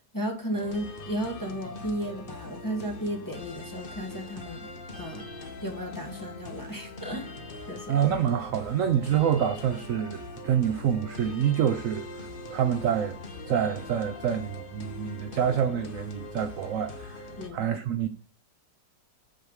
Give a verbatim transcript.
然后可能也要等我毕业了吧，我看一下毕业典礼的时候，看一下他们呃有没有打算要来。啊，那蛮好的。那你之后打算是跟你父母是依旧是他们在在在在你你你的家乡那边，你在国外，嗯、还是说你